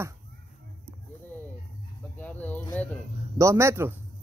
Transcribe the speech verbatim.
Tiene, va a quedar de dos metros. ¿Dos metros?